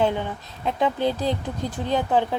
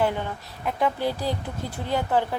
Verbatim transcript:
চাইলো না। একটা প্লেটে একটু খিচুড়ি আর তরকারি